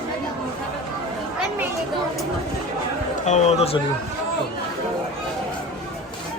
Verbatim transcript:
खावा दर्शनी